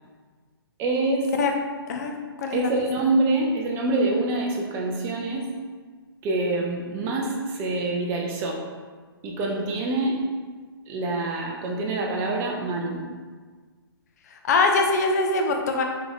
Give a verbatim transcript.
Es, Ah, ah, ¿cuál es la es el pista? nombre, es el nombre de una de sus canciones que más se viralizó y contiene la, contiene la palabra man. Ah, ya sé, ya sé, ya sé, Botoma.